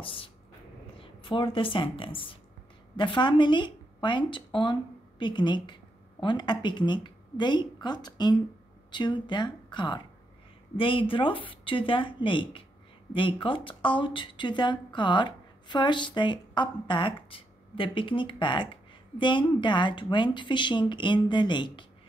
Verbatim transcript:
for the sentence. The family went on picnic, on a picnic. They got into the car. They drove to the lake. They got out to the car. First they unpacked the picnic bag. Then Dad went fishing in the lake.